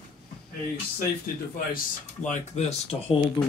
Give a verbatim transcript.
a safety device like this to hold the